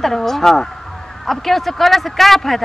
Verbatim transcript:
हां अब के से कला से का फायदा